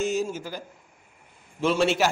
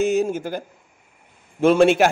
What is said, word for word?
gitu kan. Dul menikah